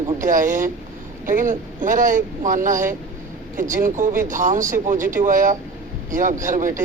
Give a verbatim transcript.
गुड्डे आए हैं, लेकिन मेरा एक मानना है कि जिनको भी धाम से पॉजिटिव आया या घर बैठे